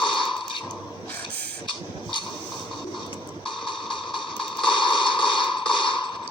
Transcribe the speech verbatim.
(no speech)